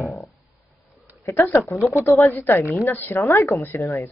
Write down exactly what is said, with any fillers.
下手したらこの言葉自体みんな知らないかもしれないです。